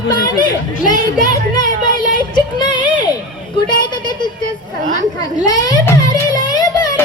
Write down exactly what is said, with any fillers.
नाही देत नाही बाई, लय चिक नाही कुठे आहे तर ते सलमान खान लय